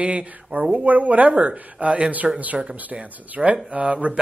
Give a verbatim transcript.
or whatever uh, in certain circumstances, right? Uh,